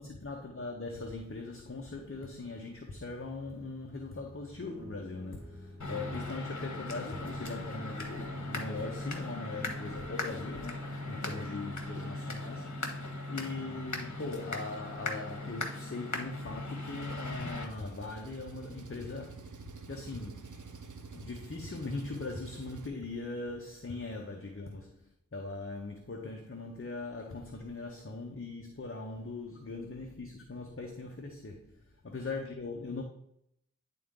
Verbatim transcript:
Se trata da, dessas empresas, com certeza sim, a gente observa um, um resultado positivo para o Brasil, né? É, principalmente a Petrobras, que é considerada como a maior, sim, a maior empresa do Brasil, né? Em termos de empresas nacionais. E, pô, a, a, eu sei de um fato que a Vale é uma empresa que, assim, dificilmente o Brasil se manteria sem ela, digamos. Ela é muito importante para manter a, a condição de mineração e explorar um dos grandes benefícios que o nosso país tem a oferecer. Apesar de eu, eu não